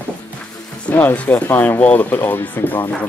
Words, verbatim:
Now I just gotta find a wall to put all these things on.